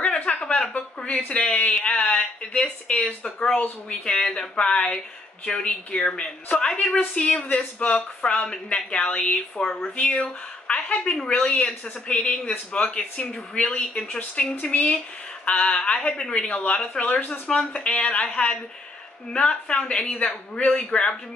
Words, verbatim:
We're going to talk about a book review today. Uh, this is The Girls' Weekend by Jodi Gearman. So I did receive this book from NetGalley for review. I had been really anticipating this book. It seemed really interesting to me. Uh, I had been reading a lot of thrillers this month, and I had not found any that really grabbed